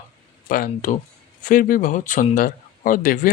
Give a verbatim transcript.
परंतु फिर भी बहुत सुंदर और दिव्य